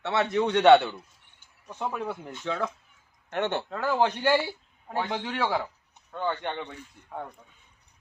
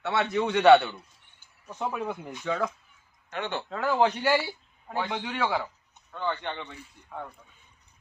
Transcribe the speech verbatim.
તમારે જેવું છે દાદોડું તો સો પડી બસ મેલજો હેડો હેડો તો હેડો વસીલારી અને મજૂરીઓ કરો હેડો વસી આગળ બની છે સારું